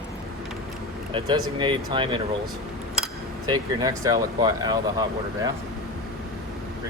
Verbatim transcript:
At designated time intervals, take your next aliquot out of the hot water bath.